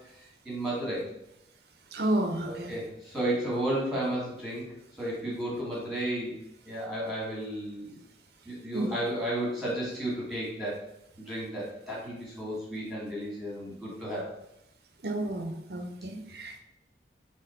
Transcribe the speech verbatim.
in Madurai. Oh, okay. Okay, so it's a world famous drink. So if you go to Madurai, yeah, I, I will you, you I, I would suggest you to take that drink. That that will be so sweet and delicious and good to have. Oh, okay.